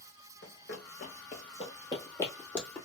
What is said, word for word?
(no speech)